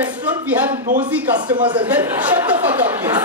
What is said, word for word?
restaurant, we have nosy customers as well. Shut the fuck up, please.